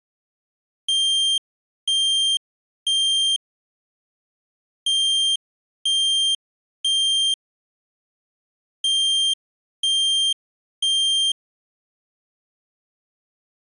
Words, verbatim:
(no speech)